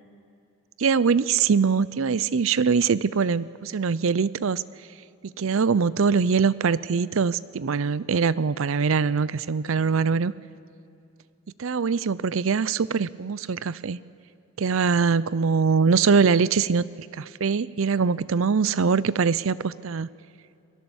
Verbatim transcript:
Queda buenísimo, te iba a decir, yo lo hice tipo, le puse unos hielitos y quedó como todos los hielos partiditos. Y bueno, era como para verano, ¿no? Que hacía un calor bárbaro. Y estaba buenísimo porque quedaba súper espumoso el café. Quedaba como no solo la leche, sino el café. Y era como que tomaba un sabor que parecía posta